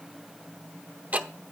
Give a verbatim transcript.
(no speech)